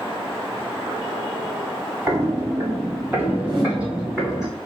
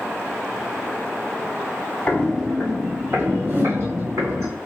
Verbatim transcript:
(no speech)